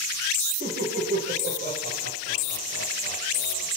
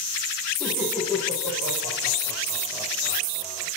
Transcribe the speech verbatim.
(no speech)